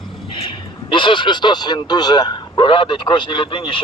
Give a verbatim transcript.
Ісус Христос, Він дуже радить кожній людині,